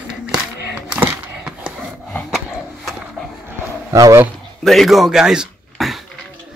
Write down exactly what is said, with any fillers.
Oh well, there you go, guys.